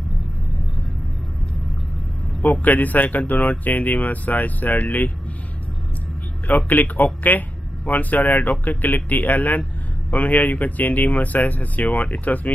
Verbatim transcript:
Okay, this icon do not change the image size sadly. Or click OK. Once you are at OK, click the L N. From here you can change the image size as you want. It was me.